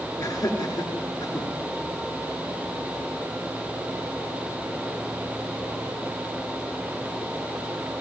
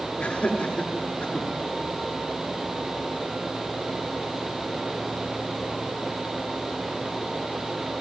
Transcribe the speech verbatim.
(no speech)